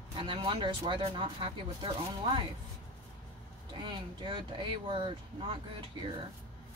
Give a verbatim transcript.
and then wonders why they're not happy with their own life. Dang, dude, the A word, not good here.